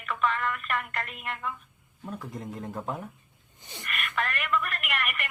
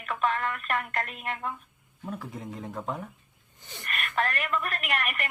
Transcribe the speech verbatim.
Kepala sang kalingan ko. Mana kegiling-giling kepala? Padahal bagus nih kan